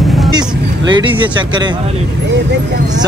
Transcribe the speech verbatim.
Ladies ये check करें।